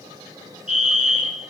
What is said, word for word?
(no speech)